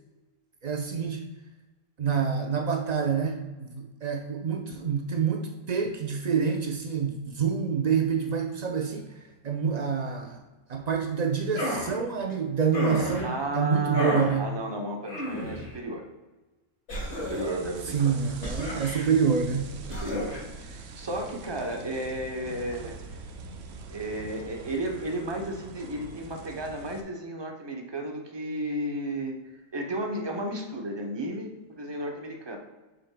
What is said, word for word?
é o seguinte, na, na batalha, né? É muito, tem muito take diferente, assim, zoom, de repente vai, sabe assim, é, a, a parte da direção da animação ah, é muito boa, né? Ah, não, não, One Punch Man é superior. superior Sim, é, é superior, né? Só que, cara, é, é, ele, ele é mais assim, ele tem uma pegada mais desenho norte-americano do que... Ele tem uma, é uma mistura de anime com desenho norte-americano.